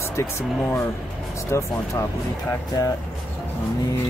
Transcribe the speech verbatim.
stick some more stuff on top. Let me pack that. I need